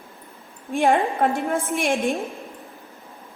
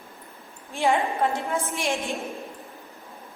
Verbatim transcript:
We are continuously adding